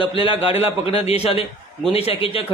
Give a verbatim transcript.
आपल्याला गाडीला पकडण्यात यश आले. गुन्हे शाखेच्या